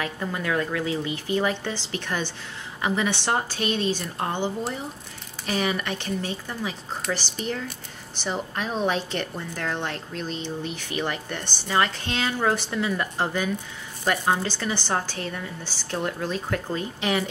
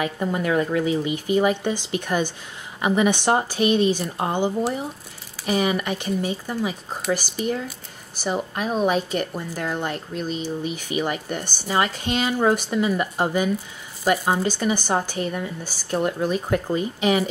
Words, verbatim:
I like them when they're like really leafy like this because I'm gonna saute these in olive oil and I can make them like crispier. So I like it when they're like really leafy like this. Now I can roast them in the oven, but I'm just gonna saute them in the skillet really quickly. And